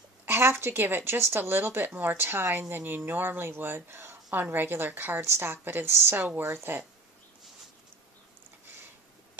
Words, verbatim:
have to give it just a little bit more time than you normally would on regular cardstock, but it's so worth it.